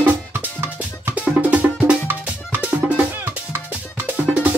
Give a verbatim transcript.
(no speech)